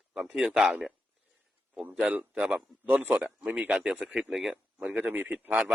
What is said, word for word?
ตามที่ต่างๆเนี่ยผมจะจะแบบด้นสดอ่ะไม่มีการเตรียมสคริปต์อะไรเงี้ยมันก็จะมีผิดพลาด